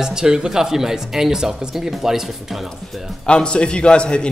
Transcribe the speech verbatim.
to look after your mates and yourself, because it's going to be a bloody stressful time out there. Um, so if you guys have any